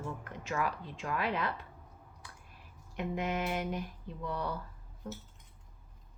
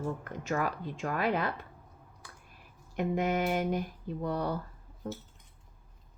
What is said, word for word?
We'll draw, you draw it up, and then you will, oops,